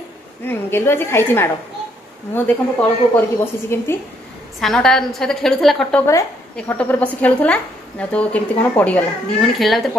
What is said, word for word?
गेलु आज खाई माड़ मु देखो कल को करके बसी केमती सानटा सहित खेलुला खट उपर ए खट उपर बस खेलुला तो केमती कौन पड़गला दी भणी खेलला